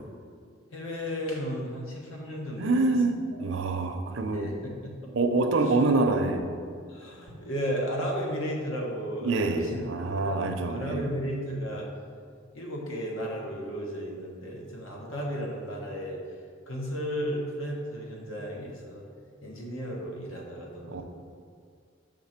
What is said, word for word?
해외로는 한 십삼 년 정도 있었습니다. 야 그러면 어 어떤 어느 나라에 예. 아랍에미레이트라고 예예. 아시죠? 아 예. 알죠. 예. 아랍에미레이트가 일곱 개의 나라로 이루어져 있는데 저는 아부다비라는 나라의 건설 플랜트 현장에서 엔지니어로 일하다가 어.